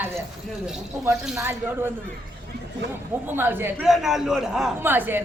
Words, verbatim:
உப்பு மட்டும் நாலு லோடு வந்தது. உப்பு மாவு சேர்த்து நாலு லோடு உப்பு மாவு சேர்த்து